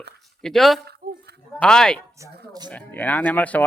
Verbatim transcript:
കിട്ടോ ഹായ് ഞാൻ നമ്മളെ